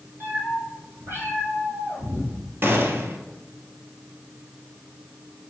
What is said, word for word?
(no speech)